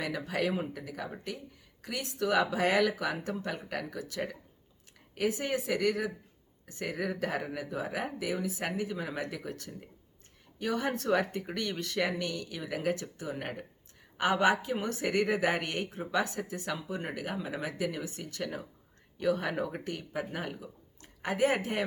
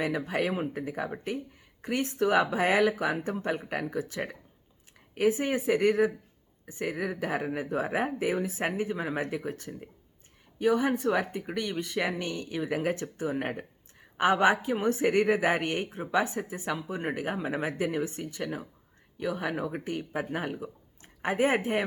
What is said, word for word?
ఆయన భయం ఉంటుంది. కాబట్టి క్రీస్తు ఆ భయాలకు అంతం పలకటానికి వచ్చాడు. యేసయ్య శరీర శరీరధారణ ద్వారా దేవుని సన్నిధి మన మధ్యకు వచ్చింది. యోహాను సువార్తికుడు ఈ విషయాన్ని ఈ విధంగా చెప్తూ ఉన్నాడు. ఆ వాక్యము శరీరధారి అయి కృపాసత్య సంపూర్ణుడిగా మన మధ్య నివసించెను. యోహాను ఒకటి పద్నాలుగు. అదే అధ్యాయం